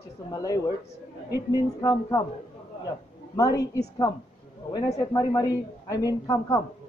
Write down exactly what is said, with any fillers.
It's a Malay word. It means come, come. Yeah. Mari is come. When I said mari, mari, I mean come, come.